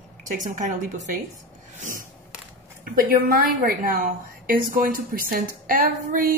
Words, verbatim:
take some kind of leap of faith. But your mind right now is going to present every